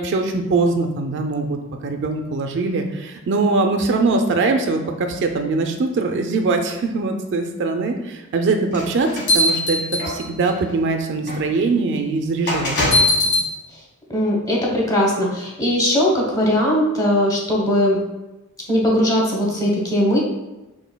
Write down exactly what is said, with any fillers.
Вообще очень поздно там, да, могут, пока ребенка уложили. Но мы всё равно стараемся, вот пока все там не начнут р зевать вот с той стороны, обязательно пообщаться, потому что это всегда поднимает всем настроение и заряжает. М, это прекрасно. И еще как вариант, э, чтобы не погружаться вот в свои такие мы